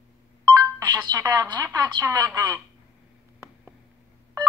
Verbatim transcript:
Je suis perdu, peux-tu m'aider?